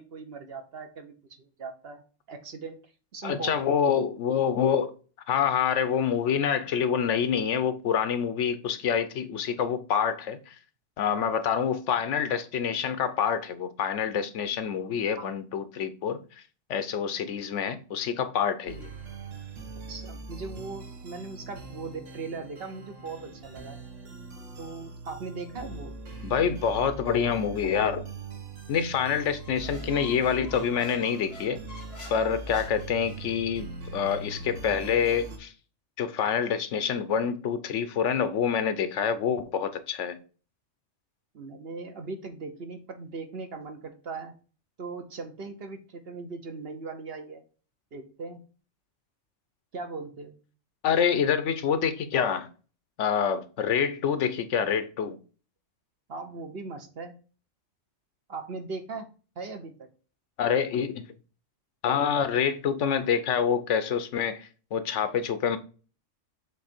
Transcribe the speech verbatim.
कोई मर जाता है, कभी कुछ हो जाता है, एक्सीडेंट, इसमें अच्छा, बहुत वो कुछ होता वो वो हाँ हाँ, अरे वो मूवी ना एक्चुअली वो नई नहीं है, वो पुरानी मूवी एक उसकी आई थी, उसी का वो पार्ट है। अ, मैं बता रहा हूँ, वो फाइनल डेस्टिनेशन का पार्ट है, वो फाइनल डेस्टिनेशन मूवी है, वन टू थ्री फोर ऐसे वो सीरीज में है, उसी का पार्ट है ये। है। अच्छा, मुझे वो, मैंने उसका वो दे, ट्रेलर देखा, मुझे बहुत अच्छा लगा। तो आपने देखा है वो? भाई बहुत बढ़िया मूवी है यार। नहीं, फाइनल डेस्टिनेशन की ना ये वाली तो अभी मैंने नहीं देखी है, पर क्या कहते हैं कि अ, इसके पहले जो final destination one two three four है ना, वो मैंने देखा है, वो बहुत अच्छा है। मैंने अभी तक देखी नहीं, पर देखने का मन करता है। तो चलते हैं कभी थिएटर में, ये जो नई वाली आई है, देखते हैं, क्या बोलते हो? अरे इधर बीच वो देखी क्या, रेड टू देखी क्या, रेड टू? हाँ, वो भी मस्त है। आपने देखा है, है अभी तक? अरे इ- हाँ, रेड टू तो मैं देखा है, वो कैसे उसमें वो छापे छुपे